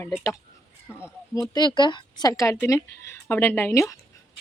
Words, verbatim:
ഉണ്ട് കേട്ടോ. മുത്തയൊക്കെ സൽക്കാരത്തിന് അവിടെ ഉണ്ടായിരുന്നു.